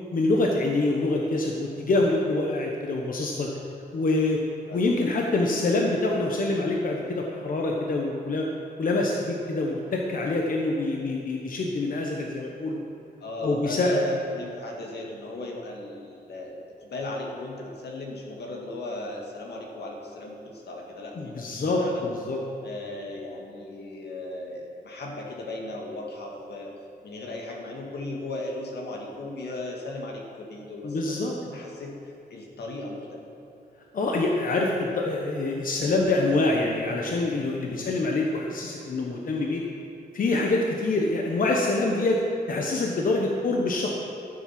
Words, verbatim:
من لغة عينيه ولغة جسده واتجاهه وهو قاعد كده وباصص لك، و ويمكن حتى من السلام بتاعه لو سلِّم عليك بعد كده بحرارة كده ول ولمس إيديك كده واتَّك عليها كأنه بي بي بي بيشد من أزرك زي ما بيقولوا أو آه، ده بيسا دي في حد ذاته إن هو يبقى ال الإقبال عليك وأنت بتسلِّم مش مجرد اللي هو السلام عليكم وعليكم السلام وخلصت على كده، لأ في في بالضبط، فعلًا بالضبط. آآ يعني محبة كده باينة وواضحة في من غير أي حاجة، مع إنه كل اللي هو قاله السلام عليكم بيسلِّم عليك بإيده بس بس أنت بالضبط. حسيت الطريقة مختلفة. آه، ي عارف أنت آآ السلام ده أنواع، يعني علشان ال اللي بيسلِّم عليك ويحسّسك إنه مهتم بيك، في حاجات كتير، أنواع السلام ديّة تحسّسك بدرجة قُرب الشخص.